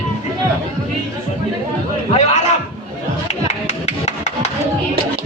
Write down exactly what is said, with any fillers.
Ayo Arab.